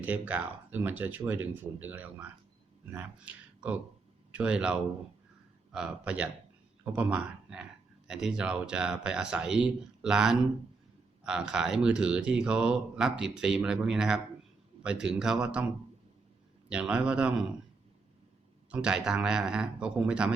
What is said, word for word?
เทปกาวซึ่งมันจะช่วยดึงฝุ่นดึงอะไรออกมานะก็ช่วยเราประหยัดงบประมาณนะแต่ที่เราจะไปอาศัยร้านขายมือถือที่เขารับติดฟิล์มอะไรพวกนี้นะครับไปถึงเขาก็ต้องอย่างน้อยก็ต้องต้องจ่ายตังค์แล้วนะฮะก็คงไม่ทำ